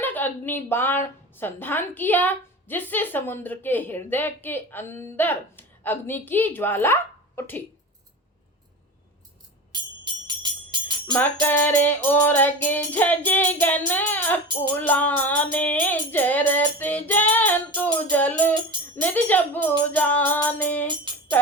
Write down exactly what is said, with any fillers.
अग्नि बाण संधान किया, जिससे समुद्र के हृदय के अंदर अग्नि की ज्वाला उठी। मकर और झजे गन अकुलाने, जरत जंतु जल निधि जब जाने।